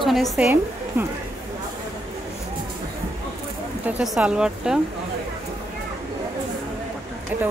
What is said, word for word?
পিছনে সেম। হুম এটা হচ্ছে সালোয়ারটা।